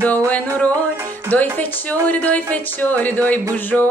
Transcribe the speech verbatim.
Doi enurori, doi feciori, doi feciori, doi bujori.